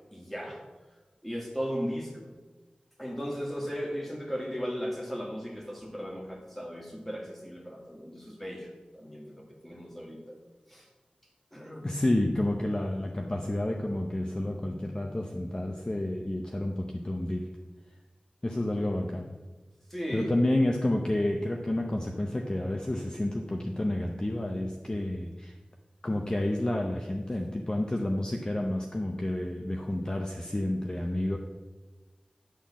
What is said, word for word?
y ya. Y es todo un disco. Entonces, no sé, yo siento que ahorita igual el acceso a la música está súper democratizado y súper accesible para todo el mundo. Eso es bello también de lo que tenemos ahorita. Sí, como que la, la capacidad de como que solo a cualquier rato sentarse y echar un poquito un beat. Eso es algo bacán. Sí. Pero también es como que creo que una consecuencia que a veces se siente un poquito negativa es que como que aísla a la gente. Tipo, antes la música era más como que de, de juntarse así entre amigos